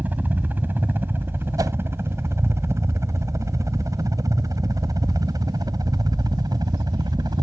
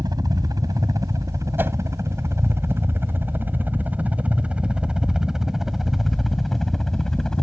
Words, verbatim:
(no speech)